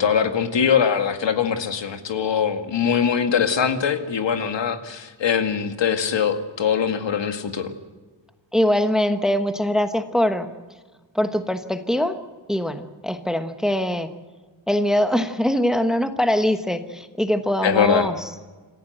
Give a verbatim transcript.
hablar contigo. La verdad es que la conversación estuvo muy, muy interesante y bueno, nada, em, te deseo todo lo mejor en el futuro. Igualmente, muchas gracias por, por tu perspectiva y bueno, esperemos que el miedo, el miedo no nos paralice y que Es verdad. podamos